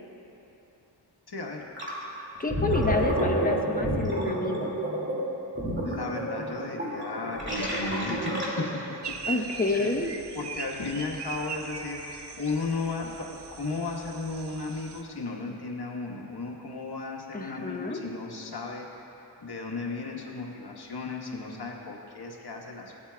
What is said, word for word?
Sí, a ver. ¿Qué cualidades valoras más en un amigo? La verdad, yo diría que Ok. porque al fin y al cabo, es decir, uno no va, ¿cómo va a ser uno un amigo si no lo entiende a uno? Uno, ¿cómo va a ser un amigo Ajá. si no sabe de dónde vienen sus motivaciones, si no sabe por qué es que hace las